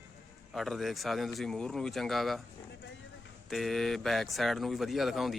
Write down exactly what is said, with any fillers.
Order ਦੇਖ ਸਕਦੇ ਹੋ ਤੁਸੀਂ। ਮੂਹਰ ਨੂੰ ਵੀ ਚੰਗਾ ਗਾ ਤੇ ਬੈਕ ਸਾਈਡ ਨੂੰ ਵੀ ਵਧੀਆ ਦਿਖਾਉਂਦੀ